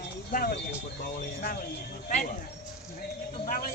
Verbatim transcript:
Bavaliya Bavaliya Bavaliya